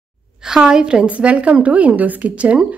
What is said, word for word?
Hi friends, welcome to Indu's Kitchen.